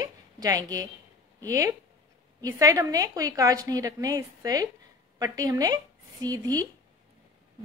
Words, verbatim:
जाएंगे। ये इस साइड हमने कोई काज नहीं रखने, इस साइड पट्टी हमने सीधी